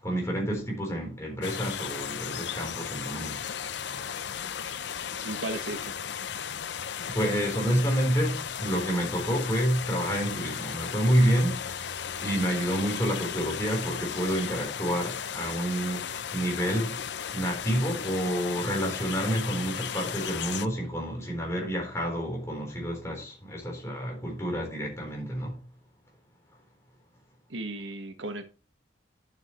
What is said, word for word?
con diferentes tipos de empresas o diferentes campos en el mundo. ¿En cuáles hiciste? Pues honestamente lo que me tocó fue trabajar en turismo. Me fue muy bien y me ayudó mucho la sociología porque puedo interactuar a un nivel nativo o relacionarme con muchas partes del mundo sin, sin haber viajado o conocido estas, estas uh, culturas directamente, ¿no? Y con el